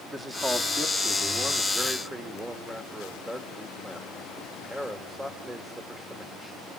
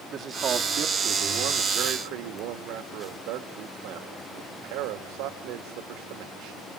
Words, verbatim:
This is called Gypsy, the warm and very pretty wool wrapper of dark blue flannel, a pair of soft knit slippers to match.